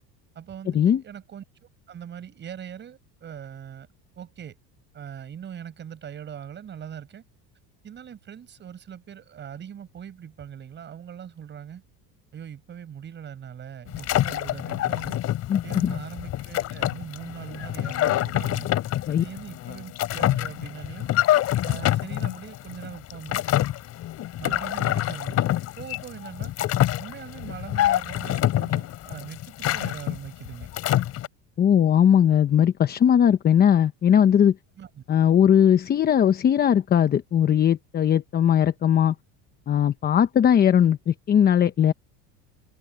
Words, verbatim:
அப்ப சரி. வந்துட்டு எனக்கு கொஞ்சம் அந்த மாரி ஏற ஏற அ ஓகே. அ இன்னும் எனக்கு எந்த டயர்டும் ஆகல. நல்லா தான் இருக்கேன். இருந்தாலும் என் ஃப்ரெண்ட்ஸ் ஒரு சில பேர் அ அதிகமா புகைப்பிடிப்பாங்க இல்லைங்களா? அவங்கலாம் சொல்றாங்க, "ஐயோ! இப்பவே முடியலடா என்னால. எப்படி அது இன்னும் ஏறணும் ஆரம்பிக்கவே இல்ல. இன்னும் மூணு, நாலு மணி நேரம் ஏறணும் போல. ஐ நீ என்ன இப்பவே முடிச்சிட்டு வந்துட்ட?" அப்படின்னோனயும், ஆ சரின்னு அப்படியே கொஞ்ச நேரம் உட்காந்தோம். அப்படின்னு போயிட்டு இருந்தது. போக போக என்னன்னா, உண்மையாலுமே மலை மேல ஏறுறப்போ அ நெத்தி சுத்தி வர ஆரம்பிக்குதுங்க. ஓ! ஆமாங்க. அது மாரி கஷ்டமா தான் இருக்கும். என்ன ஏன்னா வந்து ஆமாங்க. அ ஒரு சீரா சீரா இருக்காது. ஒரு ஏத்த ஏத்தமா, இறக்கமா ஆ பார்த்து தான் ஏறணும் ட்ரெக்கிங்னாலே இல்ல.